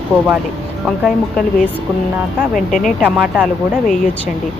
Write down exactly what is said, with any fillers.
వేసుకోవాలి. వంకాయ ముక్కలు వేసుకున్నాక వెంటనే టమాటాలు కూడా వేయొచ్చండి.